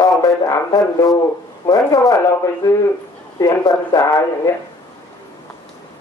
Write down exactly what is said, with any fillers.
ต้องไปถามท่านดูเหมือนกับว่าเราไปซื้อเทียนพรรษาอย่างเนี้ย